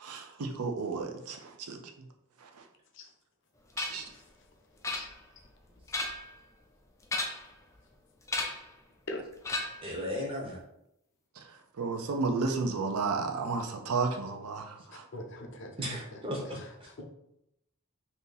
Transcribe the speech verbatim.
Йоць, тетя. Bro, if someone listens to all that, I'm gonna stop talking all that.